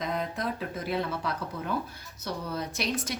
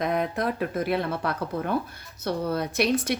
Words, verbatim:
Third tutorial நம்ம பார்க்க போகிறோம். So chain stitch